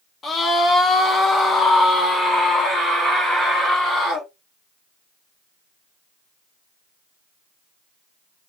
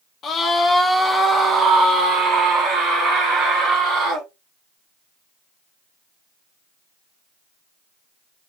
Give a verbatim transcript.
(no speech)